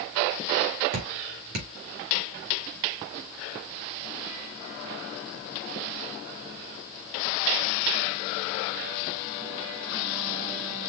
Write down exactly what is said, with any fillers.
(no speech)